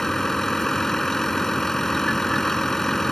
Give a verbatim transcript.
(no speech)